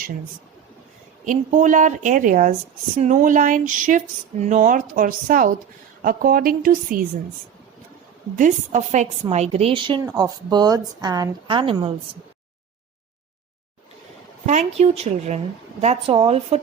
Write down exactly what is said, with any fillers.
In polar areas, snow line shifts north or south according to seasons. This affects migration of birds and animals. Thank you, children. That's all for